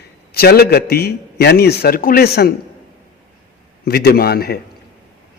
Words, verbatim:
चल गति यानी सर्कुलेशन विद्यमान है।